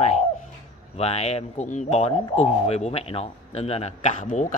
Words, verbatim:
này. Và em cũng bón cùng với bố mẹ nó, đâm ra là cả bố cả